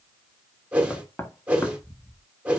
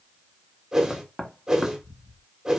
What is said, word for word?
(no speech)